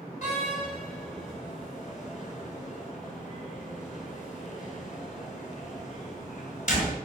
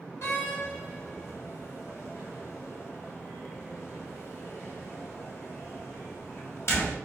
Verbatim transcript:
(no speech)